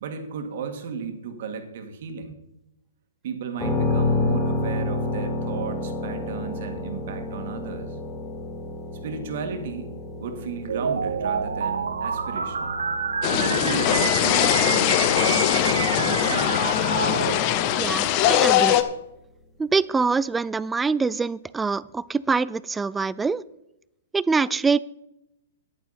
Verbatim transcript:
but it could also lead to collective healing. People might become more aware of their thoughts, patterns, and impact on others. Spirituality would feel grounded rather than aspirational. Yeah, I agree. Because when the mind isn't uh, occupied with survival, it naturally